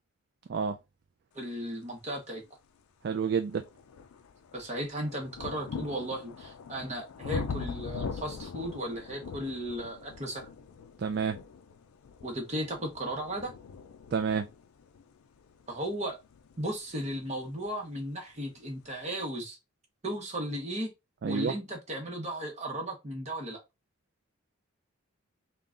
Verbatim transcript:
اه. في المنطقة بتاعتكم. حلو جدا. فساعتها انت بتقرر تقول والله انا هاكل فاست فود ولا هاكل اكل صحي، تمام. وتبتدي تاخد قرار على ده. تمام. فهو بص للموضوع من ناحية انت عاوز توصل لإيه، واللي ايوه. انت بتعمله ده هيقربك من ده ولا لا.